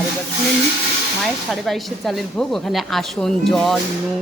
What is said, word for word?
এবার শুনে নিই মায়ের সাড়ে বাইশের চালের ভোগ, ওখানে আসন, জল, নুন